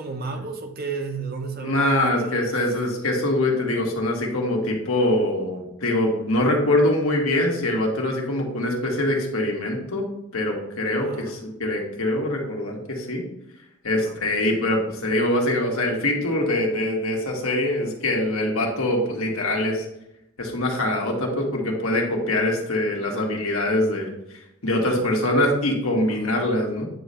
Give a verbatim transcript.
como magos o qué? ¿De dónde salen? Nah, es que, es, es que esos, güey, te digo, son así como tipo, digo, no recuerdo muy bien si el vato era así como una especie de experimento, pero creo que sí, cre- creo recordar que sí. Este, y pero pues te digo, básicamente, o sea, el feature de, de, de esa serie es que el, el vato, pues literal, es, es una jaladota, pues, porque puede copiar este, las habilidades de, de otras personas y combinarlas, ¿no?